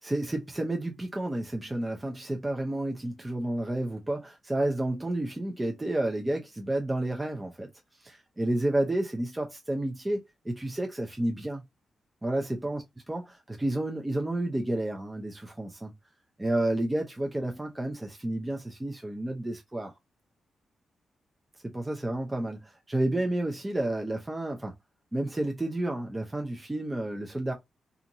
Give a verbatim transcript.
C'est c'est p ça met du piquant dans Inception. À la fin, tu sais pas vraiment est-il toujours dans le rêve ou pas. Ça reste dans le ton du film qui a été, heu, les gars qui se battent dans les rêves, en fait et Les Évadés, c'est l'histoire de cette amitié et tu sais que ça finit bien. Voilà, c'est pas en suspens parce qu'ils ont une ils en ont eu des galères, hein, des souffrances, hein et heu, les gars, tu vois qu'à la fin, quand même, ça se finit bien, ça se finit sur une note d'espoir. C'est pour ça, c'est vraiment pas mal. J'avais bien aimé aussi la la fin, enfin, même si elle était dure, hein, la fin du film, heu, Le Soldat.